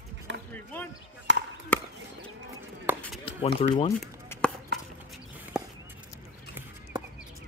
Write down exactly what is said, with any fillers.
One three one.